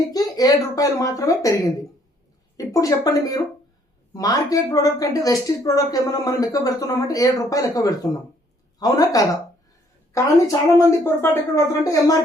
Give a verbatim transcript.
ఏడు రూపాయలు మాత్రమే పెరిగింది. ఇప్పుడు చెప్పండి మీరు, మార్కెట్ ప్రోడక్ట్ కంటే వెస్టీజ్ ప్రోడక్ట్ ఏమైనా మనం ఎక్కువ పెడుతున్నామంటే ఏడు రూపాయలు ఎక్కువ పెడుతున్నాం, అవునా కాదా? కానీ చాలా మంది పొరపాటు ఎక్కడ పడుతున్నారంటే ఎంఆర్